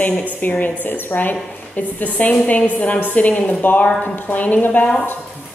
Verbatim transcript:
same experiences, right? It's the same things that I'm sitting in the bar complaining about